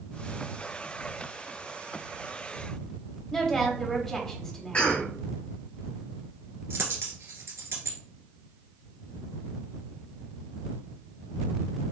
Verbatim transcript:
No doubt there were objections to marriage.